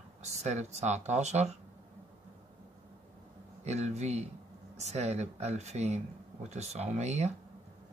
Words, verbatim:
سالب تسعتاشر، ال V سالب ألفين وتسعمية،